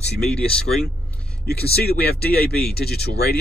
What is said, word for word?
multimedia screen. You can see that we have D A B digital radio.